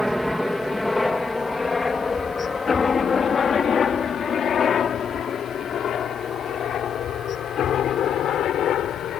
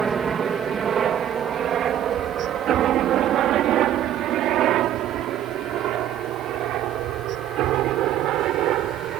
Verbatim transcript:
(no speech)